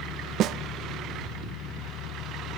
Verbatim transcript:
(no speech)